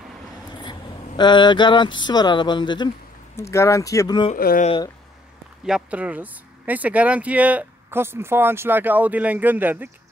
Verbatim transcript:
Ee, garantisi var arabanın dedim. Garantiye bunu e, yaptırırız. Neyse garantiye kostenvoranschlag Audi ile gönderdik.